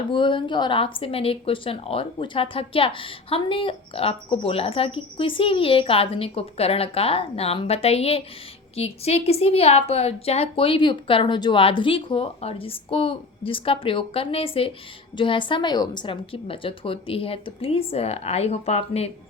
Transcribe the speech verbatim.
हुए होंगे। और आपसे मैंने एक क्वेश्चन और पूछा था, क्या हमने आपको बोला था कि किसी भी एक आधुनिक उपकरण का नाम बताइए, कि चाहे किसी भी आप चाहे कोई भी उपकरण हो जो आधुनिक हो और जिसको जिसका प्रयोग करने से जो है समय एवं श्रम की बचत होती है। तो प्लीज़ आई होप आपने